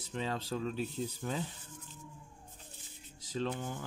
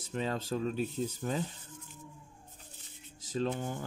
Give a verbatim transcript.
इसमें आप सब लोग देखिए, इसमें शिलोंग